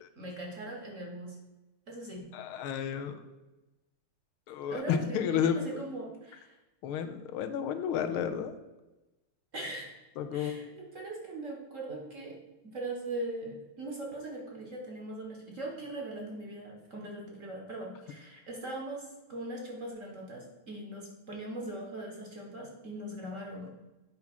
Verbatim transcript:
Me cacharon en el bus. Eso sí. Ay, Ahora lo pienso, yo me pasé como, bueno, bueno, buen lugar, la verdad. Tocó. pero es que me acuerdo que frase, nosotros en el colegio teníamos unas, yo aquí revelando mi vida completamente privada, pero bueno, estábamos con unas chompas grandotas y nos poníamos debajo de esas chompas y nos grabaron.